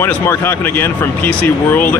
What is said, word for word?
It's Mark Hockman again from P C World,